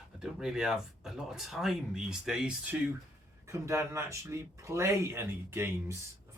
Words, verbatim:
I don't really have a lot of time these days to come down and actually play any games.